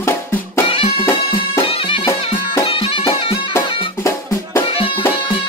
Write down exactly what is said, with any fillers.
(no speech)